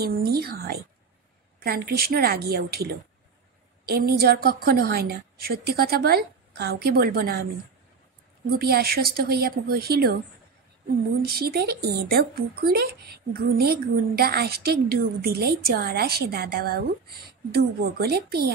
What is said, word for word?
এমনি হয়। প্রাণকৃষ্ণ রাগিয়া উঠিল। এমনি জ্বর কখনো হয় না, সত্যি কথা বল, কাউকে বলবো না আমি। গুপি আশ্বস্ত হইয়া কহিল, মুন্সিদের এঁদো পুকুরে গুনে গুন্ডা আষ্টেক ডুব দিলেই জ্বর আসে দাদাবাবু, দু বগলে পেঁয়া